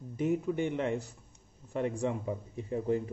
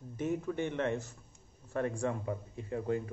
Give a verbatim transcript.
day-to-day life. For example, if you are going to